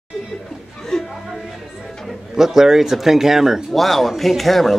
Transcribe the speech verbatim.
Look, Larry, it's a pink hammer. Wow, a pink hammer.